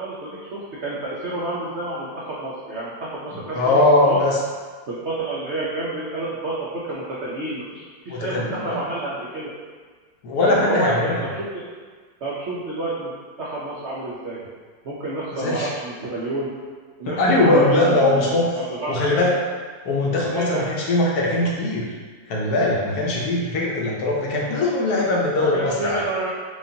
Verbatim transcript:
اديك شفت كان تاثير رونالدو ده مع منتخب مصر، يعني منتخب مصر كان اه بس في الفتره اللي هي كان ثلاث بطولات افريقيا متتاليين، مفيش اي منتخب متتالي عملها قبل كده. ولا حد فهو يعني هيعملها. شوف طب شوف دلوقتي منتخب مصر عامل ازاي، ممكن نخسر ما اعرفش ازاي؟ من سيراليون ونكسب ايوه لا ده هو مش ممكن. وخلي الغرب بالك ومنتخب مصر ما كده. كانش فيه محترفين كتير، خلي بالك ما كانش فيه فكره الاحتراف دي، كان كلهم لعيبه من الدوري اه كانوا المصري عادي. لعيبه